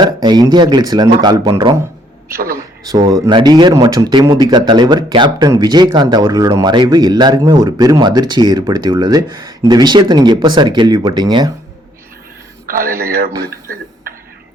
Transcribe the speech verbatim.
India கிளிட்ஸ்லேருந்து கால் பண்ணுறோம். So நடிகர் மற்றும் தேமுதிக தலைவர் கேப்டன் விஜயகாந்த் அவர்களோட மறைவு எல்லாருக்குமே ஒரு பெரும் அதிர்ச்சியை ஏற்படுத்தியுள்ளது. இந்த விஷயத்தை நீங்கள் எப்போ சார் கேள்விப்பட்டீங்க? காலையில் ஏழு மணிக்கு.